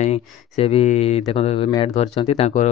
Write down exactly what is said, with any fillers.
से भी देखो मैट धरिछंती तांको